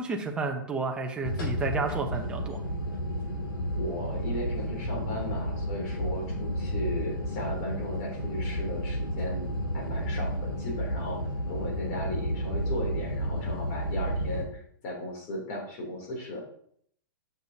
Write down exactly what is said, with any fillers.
去吃饭多，还是自己在家做饭比较多？我因为平时上班嘛，所以说出去下了班之后再出去吃的时间还蛮少的，基本上都会在家里稍微做一点，然后正好把第二天在公司带回去公司吃。